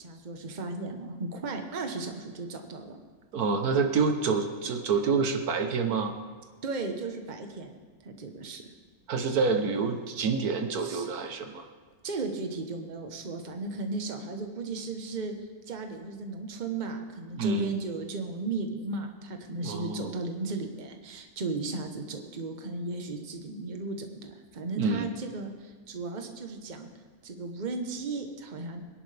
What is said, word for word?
他说是发现了，很快二十小时就找到了。哦，那他丢走走走丢的是白天吗？对，就是白天，他这个是。他是在旅游景点走丢的还是什么？这个具体就没有说，反正可能那小孩子估计是不是家里不是在农村吧，可能周边就有这种密林嘛，他可能是不是走到林子里面就一下子走丢，可能也许自己迷路怎么的，反正他这个主要是就是讲这个无人机好像